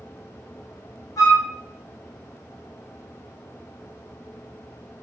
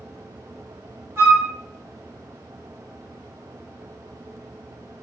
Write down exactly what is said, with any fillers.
(no speech)